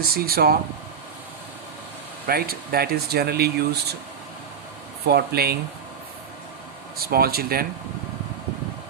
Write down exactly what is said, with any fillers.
seesaw, right, that is generally used for playing small children.